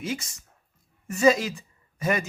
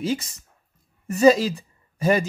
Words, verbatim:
إكس زائد هذه